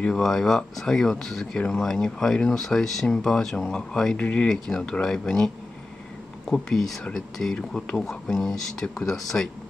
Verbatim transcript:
という場合は、作業を続ける前にファイルの最新バージョンがファイル履歴のドライブにコピーされていることを確認してください。